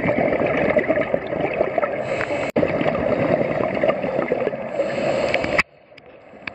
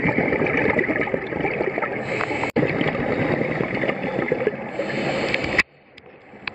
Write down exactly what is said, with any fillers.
(no speech)